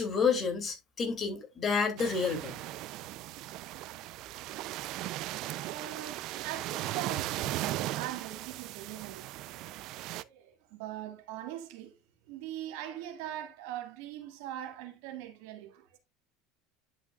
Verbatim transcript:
versions thinking they are the real one. Hmm, I think that both are healthy to believe in. But honestly, the idea that uh, dreams are alternate realities